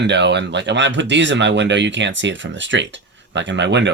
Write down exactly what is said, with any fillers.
window, and like when I put these in my window, you can't see it from the street. Like in my window